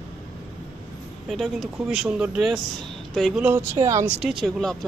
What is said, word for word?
এটা কিন্তু খুবই সুন্দর ড্রেস। তো এগুলো হচ্ছে আনস্টিচ, এগুলো আপনার